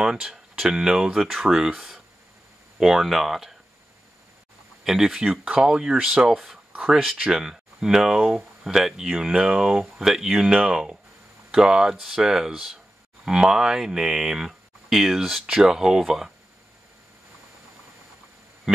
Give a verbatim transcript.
want to know the truth or not. And if you call yourself Christian, know that you know that you know. God says, "My name is Jehovah."